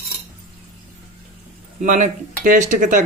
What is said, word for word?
మన టేస్ట్కి తగ్గ